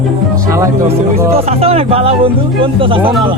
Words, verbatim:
সবাই তো চাচা অনেক ভালো বন্ধু, কোন তো চাচা ভালো।